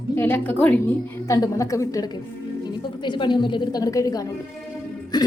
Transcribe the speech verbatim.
ഇലയൊക്കെ കൊഴിഞ്ഞ് തണ്ടുമെന്നൊക്കെ വിട്ടെടുക്കും. ഇനിയിപ്പോൾ പ്രത്യേകിച്ച് പണിയൊന്നുമില്ല, ഇത് തങ്ങട് കഴുകാനുള്ളൂ.